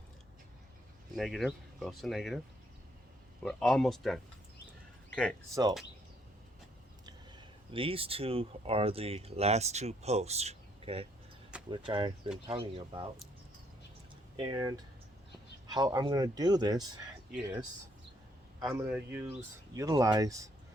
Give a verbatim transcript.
Negative, goes to negative. We're almost done. Okay, so these two are the last two posts, okay, which I've been telling you about. And how I'm going to do this is I'm going to use utilize